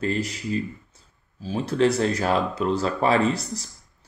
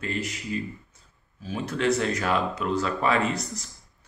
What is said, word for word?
peixe muito desejado pelos aquaristas,